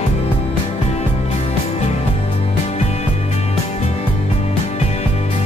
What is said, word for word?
(no speech)